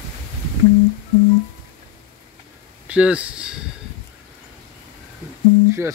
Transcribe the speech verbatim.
Just, just